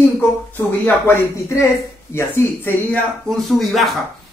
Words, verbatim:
cinco, subiría a cuarenta y tres y así sería un sub y baja.